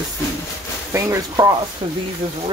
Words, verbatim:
see. Fingers crossed, because these is